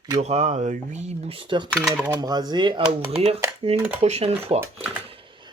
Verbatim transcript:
Il y aura huit boosters ténèbres embrasés à ouvrir une prochaine fois.